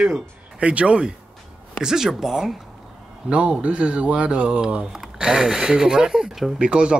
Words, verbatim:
Hey Jovi, is this your bong? No, this is where the uh, cigarette. Because of